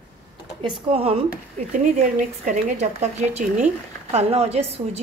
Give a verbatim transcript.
इसको हम इतनी देर मिक्स करेंगे जब तक ये चीनी खल ना हो जाए, सूजी